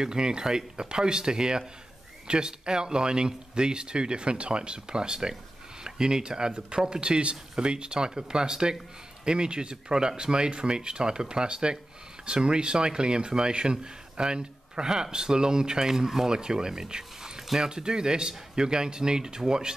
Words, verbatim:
You're going to create a poster here just outlining these two different types of plastic. You need to add the properties of each type of plastic, images of products made from each type of plastic, some recycling information, and perhaps the long chain molecule image. Now, to do this, you're going to need to watch